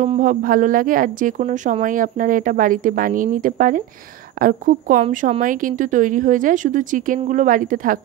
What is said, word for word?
সম্ভব ভালো লাগে আর যে কোনো সময় আপনারা এটা বাড়িতে বানিয়ে নিতে পারেন আর খুব কম সময়ে কিন্তু তৈরি হয়ে যায়। শুধু চিকেনগুলো বাড়িতে থাকলে